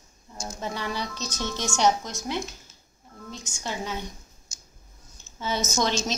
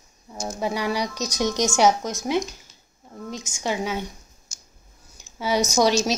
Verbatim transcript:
बनाना के छिलके से आपको इसमें मिक्स करना है, सॉरी